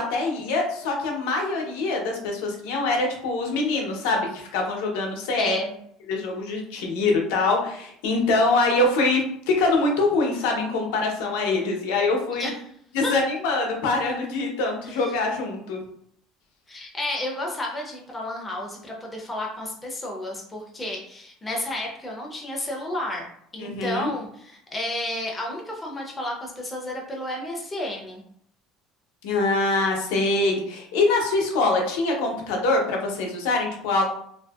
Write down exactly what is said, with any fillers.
até ia, só que a maioria das pessoas que iam era, tipo, os meninos, sabe? Que ficavam jogando C S, aqueles jogos de tiro e tal. Então aí eu fui ficando muito ruim, sabe? Em comparação a eles. E aí eu fui desanimando, parando de tanto jogar junto. É, eu gostava de ir pra Lan House pra poder falar com as pessoas, porque nessa época eu não tinha celular. Uhum. Então, é, a única forma de falar com as pessoas era pelo M S N. Ah, sei. E na sua escola tinha computador para vocês usarem? Tipo, a-